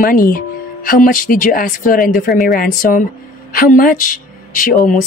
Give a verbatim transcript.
Money. How much did you ask Florendo for my ransom? How much? She almost